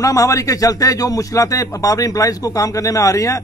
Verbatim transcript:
corona महामारी के चलते जो मुश्किलें पावर एम्प्लॉइज को काम करने में आ रही हैं,